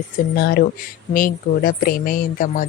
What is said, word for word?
ఇస్తున్నారు. మీకు కూడా ప్రేమ ఎంత